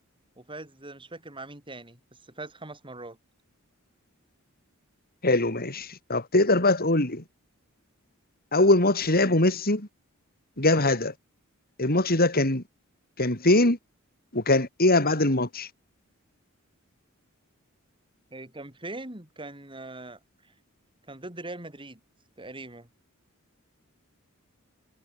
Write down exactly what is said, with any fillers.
وفاز مش فاكر مع مين تاني، بس فاز خمس مرات. حلو ماشي. طب تقدر بقى تقول لي اول ماتش لعبه ميسي جاب هدف، الماتش ده كان كان فين وكان ايه بعد الماتش؟ إيه كان فين؟ كان كان ضد ريال مدريد تقريبا.